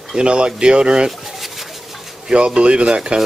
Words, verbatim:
You know, like deodorant. If y'all believe in that kind of